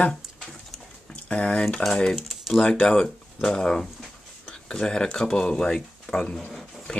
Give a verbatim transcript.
Yeah. And I blacked out the, because I had a couple like um, pain